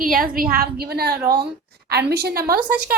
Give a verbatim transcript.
Yes, we have given a wrong admission number. Such